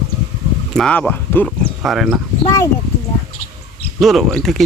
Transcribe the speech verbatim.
না বা দূর পারে না বাইরে দূর ওই থেকে